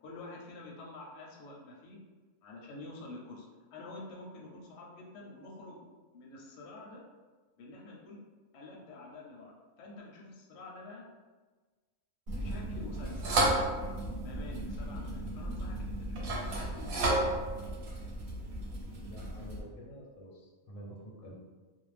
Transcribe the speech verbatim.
كل واحد فينا بيطلع أسوأ ما فيه علشان يوصل للكرسي. انا وانت ممكن نكون صحاب جدا ونخرج من الصراع ده بان احنا نكون ألد اعداء لبعض. فانت بتشوف الصراع ده بقى بشكل مسلسل ممالك سبع ممالك. انا انصحك ان انت تشوفه. لا، انا لو كده خلاص انا بفكر